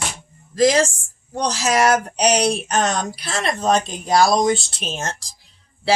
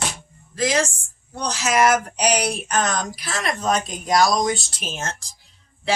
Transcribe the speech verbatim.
This will have a um, kind of like a yellowish tint.